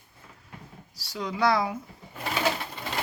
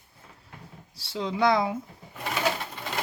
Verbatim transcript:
So now